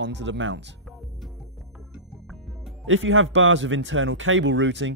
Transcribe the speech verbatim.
onto the mount. If you have bars with internal cable routing,